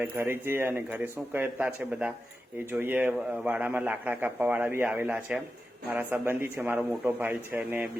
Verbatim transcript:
ઘરે જઈએ અને ઘરે શું કરતા છે બધા એ જોઈએ. વાડામાં લાકડા કાપવા વાળા બી આવેલા છે, મારા સંબંધી છે, મારો મોટો ભાઈ છે ને